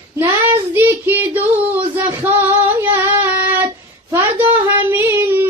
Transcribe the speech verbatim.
نزدیک دوزخ آید فردا همین